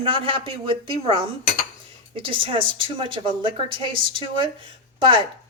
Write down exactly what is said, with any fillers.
I'm not happy with the rum. It just has too much of a liquor taste to it, but